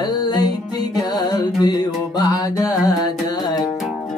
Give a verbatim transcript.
خليت قلبي وبعد